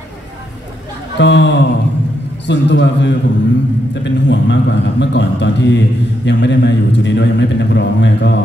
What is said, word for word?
ก็ส่วนตัวคือผมจะเป็นห่วงมากกว่าครับเมื่อก่อนตอนที่ยังไม่ได้มาอยู่จุดนี้ด้วยยังไม่เป็นนักร้องเลยก็